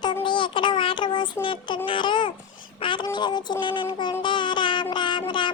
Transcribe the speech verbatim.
వస్తుంది, ఎక్కడో water పోసినట్టున్నారు. Water మీద కూర్చున్నాను అనుకుంటా. రామ్ రామ్ రామ్